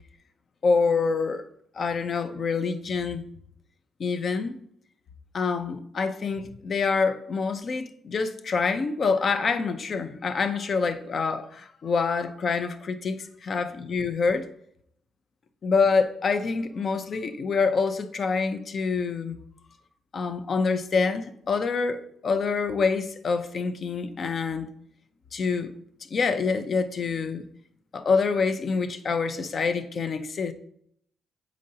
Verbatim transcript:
or I don't know, religion even. um, I think they are mostly just trying. Well, I, I'm not sure. I, I'm not sure like uh, what kind of critiques have you heard, but I think mostly we are also trying to um, understand other other ways of thinking, and to yeah yeah yeah to other ways in which our society can exist.